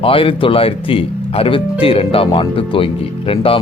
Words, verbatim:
ஆயிரத்தி தொள்ளாயிரத்தி அறுபத்தி ரெண்டாம் ஆண்டு துவங்கி இரண்டாம்